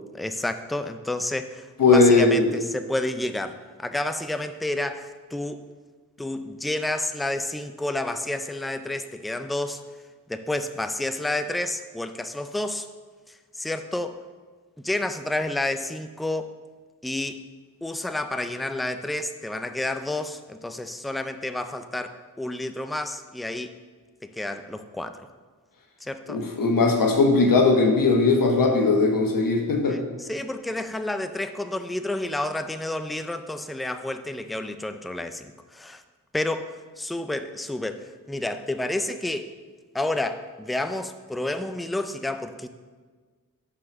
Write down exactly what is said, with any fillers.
Exacto, entonces básicamente se Pues, puede llegar. Acá básicamente era tú, tú llenas la de cinco, la vacías en la de tres, te quedan dos, después vacías la de tres, vuelcas los dos, ¿cierto? Llenas otra vez la de cinco y úsala para llenar la de tres, te van a quedar dos, entonces solamente va a faltar un litro más y ahí te quedan los cuatro, ¿cierto? uf, más, más complicado que el mío, el mío es más rápido de conseguir. Sí, sí, porque dejas la de tres con dos litros y la otra tiene dos litros, entonces le das vuelta y le queda un litro dentro de la de cinco. Pero súper, súper. Mira, ¿te parece que ahora veamos, probemos mi lógica? Porque